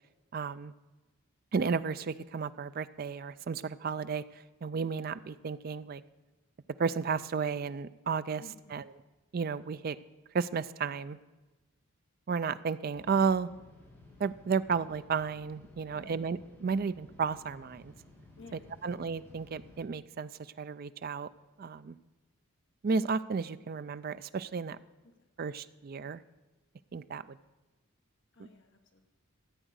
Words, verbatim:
um, an anniversary could come up or a birthday or some sort of holiday, and we may not be thinking like if the person passed away in August and you know we hit Christmas time, we're not thinking, oh, they're they're probably fine. You know, it might might not even cross our minds. So I Yeah. definitely think it it makes sense to try to reach out. Um, I mean, as often as you can remember, especially in that first year, I think that would Oh, yeah, absolutely.